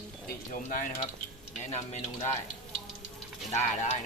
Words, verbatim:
ติชมได้นะครับแนะนำเมนูได้ได้ได้